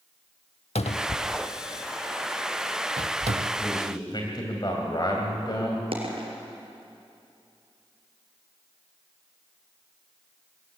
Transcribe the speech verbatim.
Was you thinking about writing down?